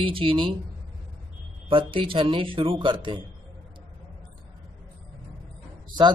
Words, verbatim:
चीनी पत्ती छननी शुरू करते हैं।